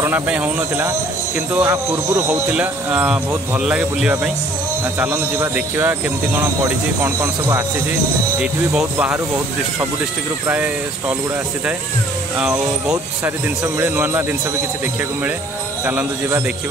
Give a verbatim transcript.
Corona हो ना किंतु आ पूर्व होता बहुत भल लगे बुलवाई चलते जावा देखा केमती कौन पड़ी कौन कौन सब आसी ये भी बहुत बाहर बहुत सब डिस्ट्रिक्ट प्राय स्टल गुड़ा आसी थाए बहुत सारी जिनस मिले नुआ नुआ जिनस भी किसी देखा मिले चलते जावा देखा।